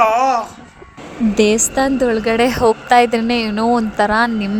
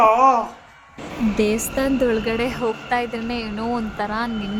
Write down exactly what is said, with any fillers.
ದೇವಸ್ಥಾನದೊಳಗಡೆ ಹೋಗ್ತಾ ಇದ್ರೆ ಏನೋ ಒಂಥರ ನಿಮ್